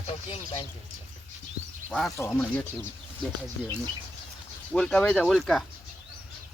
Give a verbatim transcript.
તો કેમ બાંધી પાટો હમણાં બેઠી બેઠા જ ઉલકા ભાઈ જા ઉલકા